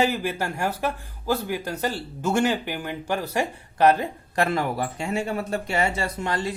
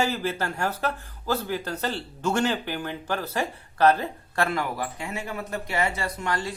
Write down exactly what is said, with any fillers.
भी वेतन है उसका, उस वेतन से दुगने पेमेंट पर उसे कार्य करना होगा। कहने का मतलब क्या है, जैसे मान लीजिए